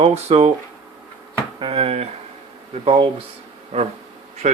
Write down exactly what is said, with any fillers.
Also uh, the bulbs are